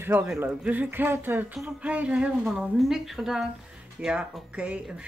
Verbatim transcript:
is wel weer leuk. Dus ik heb uh, tot op heden helemaal nog niks gedaan. Ja, oké, okay, een